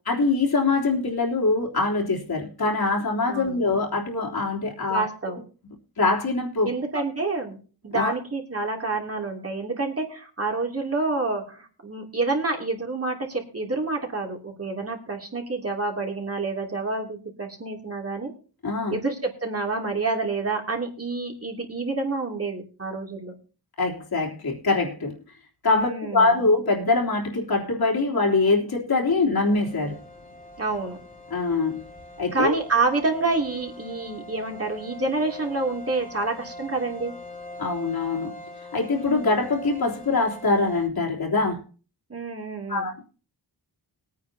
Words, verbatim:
అది ఈ సమాజం పిల్లలు ఆలోచిస్తారు. కానీ ఆ అవును. సమాజంలో అటు అంటే ఆహ్, వాస్తవం. ప్రాచీనపు ఎందుకంటే, ఆ! దానికి చాలా కారణాలుంటాయి. ఎందుకంటే, ఆ రోజుల్లో హ్మ్, ఏదన్నా ఎదురు మాట చెప్ ఎదురు మాట కాదు. ఒక ఏదైనా ప్రశ్నకి జవాబడిగినా, లేదా జవాబుకి ప్రశ్నేసినా గాని, ఆ! ఎదురు చెప్తున్నావా? మర్యాద లేదా? అని ఈ ఇది ఈ విధంగా ఉండేది ఆ రోజుల్లో. ఎగ్జాక్ట్‌లీ. కరెక్ట్. కాబట్టి హ్మ్. వారు పెద్దల మాటకి కట్టుబడి వాళ్ళు ఏది చెప్తే అది నమ్మేశారు. అవును. ఆ! అయితే కానీ ఆ విధంగా ఈ ఈ ఏమంటారు? ఈ జనరేషన్‌లో ఉంటే చాలా కష్టం కదండీ! అవునవును. అయితే ఇప్పుడు గడపకి పసుపు రాస్తారని అంటారు గదా! హ్మ్. హ్మ్. ఆ! హ్మ్.